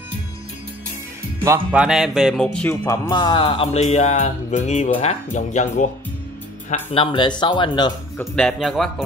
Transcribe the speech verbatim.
Vâng, và anh em về một siêu phẩm uh, âm ly uh, vừa nghi vừa hát dòng dần của năm không sáu N cực đẹp nha các bác.